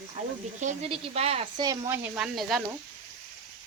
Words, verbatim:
আৰু বিশেষ যদি কিবা আছে মই সিমান নাজানো,